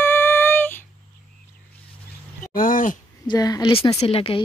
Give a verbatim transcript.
Bye! Bye! Alis na sila guys.